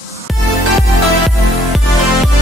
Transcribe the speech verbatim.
(no speech)